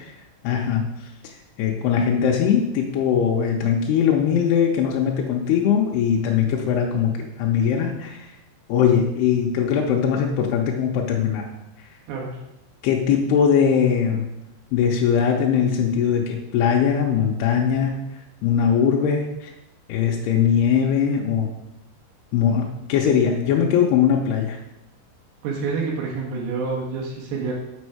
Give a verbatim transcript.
Ajá. Eh, con la gente así, tipo eh, tranquilo, humilde, que no se mete contigo y también que fuera como que amiguera. Oye, y creo que la pregunta más importante como para terminar, A ver. ¿qué tipo de, de ciudad en el sentido de que playa, montaña, una urbe, este, nieve o mo- qué sería? Yo me quedo con una playa. Pues fíjate que, por ejemplo, yo, yo sí sería